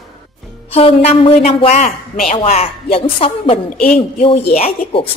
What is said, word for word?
Hơn năm mươi năm qua, mẹ Hòa vẫn sống bình yên, vui vẻ với cuộc sống.